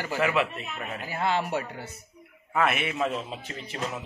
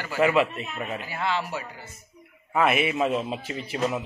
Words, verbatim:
सरबत एक प्रकारे. आणि हा आंबट रस. हा हे मच्छी बिच्छी बनवतो